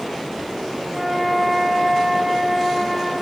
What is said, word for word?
(no speech)